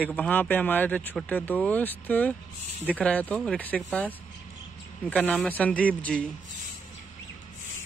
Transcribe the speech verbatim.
एक वहाँ पे हमारे छोटे दोस्त दिख रहा है तो रिक्शे के पास, इनका नाम है संदीप जी।